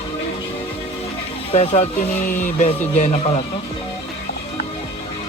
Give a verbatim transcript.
Specialty ni Betty Jenna pala to.